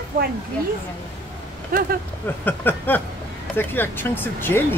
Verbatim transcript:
One, please. It's actually like chunks of jelly.